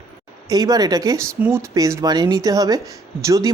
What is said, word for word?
এইবার এটাকে smooth paste বানিয়ে নিতে হবে। যদি